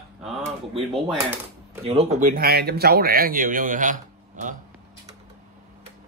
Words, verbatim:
Đó, cục pin bốn A. Nhiều lúc cục pin hai chấm sáu rẻ hơn nhiều nha mọi người ha. Đó.